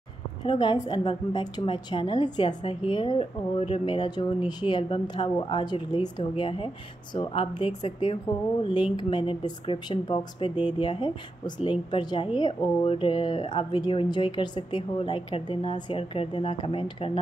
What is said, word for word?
Hello guys and welcome back to my channel, it's यासा here. और मेरा जो Nishi album था वो आज रिलीज़ हो गया है। सो so, आप देख सकते हो, लिंक मैंने डिस्क्रिप्शन बॉक्स पे दे दिया है, उस लिंक पर जाइए और आप वीडियो एंजॉय कर सकते हो। लाइक कर देना, शेयर कर देना, कमेंट करना।